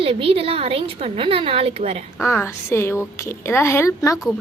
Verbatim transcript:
இல்லை வீடெல்லாம் அரேஞ்ச் பண்ணணும், நான் நாளைக்கு வரேன். ஆ சரி ஓகே. ஏதாவது ஹெல்ப்னா கூப்பிடு.